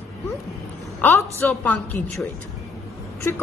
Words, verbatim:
Also pumpkin treat.